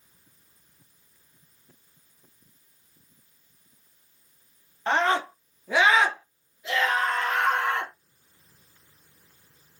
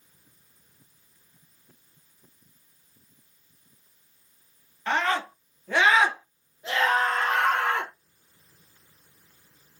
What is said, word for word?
(no speech)